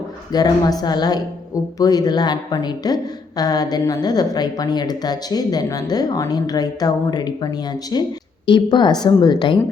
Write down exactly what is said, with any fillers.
கரம் மசாலா, உப்பு இதெல்லாம் ஆட் பண்ணிவிட்டு தென் வந்து அதை ஃப்ரை பண்ணி எடுத்தாச்சு. தென் வந்து ஆனியன் ரைத்தாவும் ரெடி பண்ணியாச்சு. இப்போ அசம்பிள் டைம்.